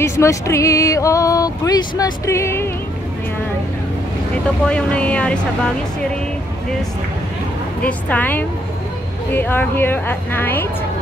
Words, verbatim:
Christmas tree, oh Christmas tree. Ayan. Ito po yung nangyayari sa Baguio City this this time. We are here at night.